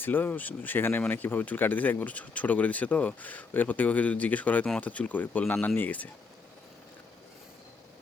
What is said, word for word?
ছিল সেখানে মানে কীভাবে চুল কাটে দিয়েছে, একবার ছোটো করে দিচ্ছে। তো এরপর থেকে ওকে যদি জিজ্ঞেস করা হয় তোমার মাথার চুল কই, বলে নান্না নিয়ে গেছে।